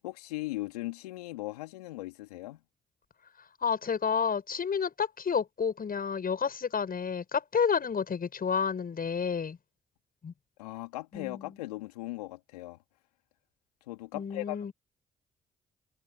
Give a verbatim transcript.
혹시 요즘 취미 뭐 하시는 거 있으세요? 아 제가 취미는 딱히 없고 그냥 여가 시간에 카페 가는 거 되게 좋아하는데 아 카페요. 음. 카페 너무 좋은 것 같아요. 저도 카페 가면 음.